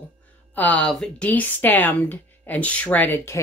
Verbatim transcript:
of destemmed and shredded kale.